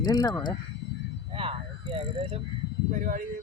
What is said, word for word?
ഇതെന്താ ഏകദേശം പരിപാടി